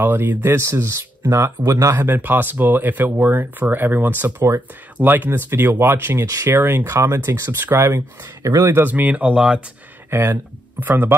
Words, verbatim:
This is not would not have been possible if it weren't for everyone's support, liking this video, watching it, sharing, commenting, subscribing. It really does mean a lot. And from the bottom